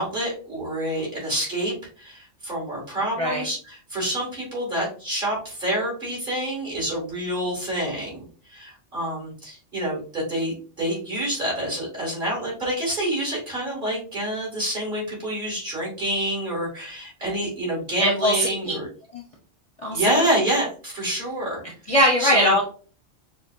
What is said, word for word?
outlet or a an escape from our Right. problems. For some people, that shop therapy thing is a real thing. Um, you know, that they they use that as a as an outlet, but I guess they use it kinda like, uh, the same way people use drinking or any you know, Impulsive gambling eating or also. Yeah, yeah, for sure. Yeah, you're right, it So all